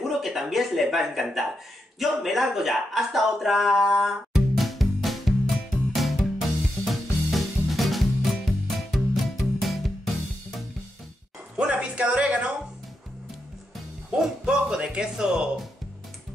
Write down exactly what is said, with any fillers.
Seguro que también les va a encantar. Yo me largo ya. ¡Hasta otra! Una pizca de orégano, un poco de queso